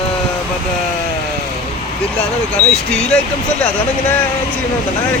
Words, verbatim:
മറ്റേ ഇതില്ലാതെ കാരണം സ്റ്റീൽ ഐറ്റംസ് അല്ലേ, അതാണ് ഇങ്ങനെ ചെയ്യണത്.